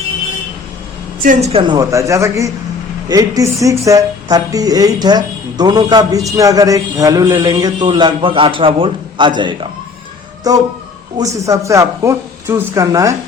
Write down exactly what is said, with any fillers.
Change करना होता है। जैसा कि छियासी है, अड़तीस है, दोनों का बीच में अगर एक वैल्यू ले लेंगे तो लगभग अठारह वोल्ट आ जाएगा। तो उस हिसाब से आपको चूज करना है